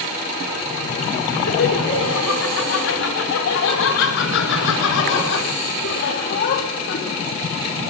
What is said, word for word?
(no speech)